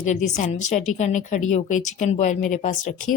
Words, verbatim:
जल्दी sandwich ready करने खड़ी हो गई। चिकन बॉयल मेरे पास रखी